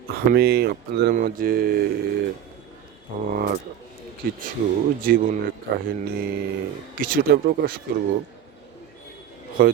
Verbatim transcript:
আমি আপনাদের মাঝে আমার কিছু জীবনের কাহিনী কিছুটা প্রকাশ করব।